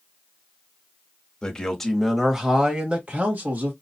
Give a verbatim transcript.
The guilty men are high in the councils of